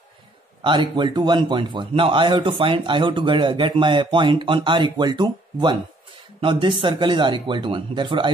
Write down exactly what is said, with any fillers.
r equal to one point four. Now I have to find, I have to get, get my point on r equal to one. Now this circle is r equal to one. Therefore I